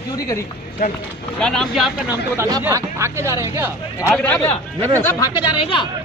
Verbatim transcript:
क्यों नहीं करी? चल क्या नाम क्या आपका? नाम तो बता दीजिए। भाग के जा रहे हैं क्या? भाग रहे हैं क्या? भाग के जा रहे हैं क्या?